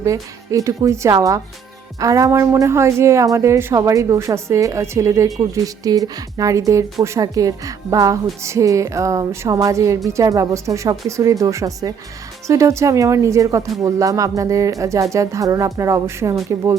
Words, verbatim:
এটুকুই চাওয়া। আর আমার মনে হয় যে আমাদের সবারই দোষ আছে, ছেলেদের কুদৃষ্টির, নারীদের পোশাকের বা হচ্ছে সমাজের বিচার ব্যবস্থার সব কিছুরই দোষ আছে। সো এটা হচ্ছে আমি আমার নিজের কথা বললাম, আপনাদের যা যা ধারণা আপনারা অবশ্যই আমাকে বলবেন।